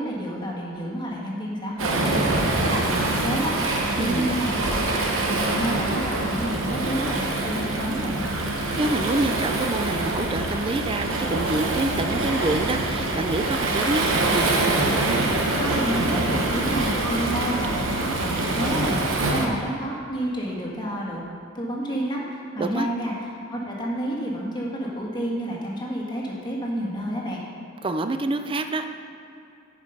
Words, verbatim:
là dựa vào điều dưỡng hoặc là nhân viên xã hội thì cái mình muốn nhân rộng cái mô hình hỗ trợ tâm lý ra cái bệnh viện tuyến tỉnh tuyến huyện đó, bạn nghĩ có hợp lý nhất? Duy trì được cho được tư vấn riêng lắm. Ngoài Đúng ra á. nha, hỗ trợ tâm lý thì vẫn chưa có được ưu tiên như là chăm sóc y tế trực tiếp ở nhiều nơi á bạn. Còn ở mấy cái nước khác đó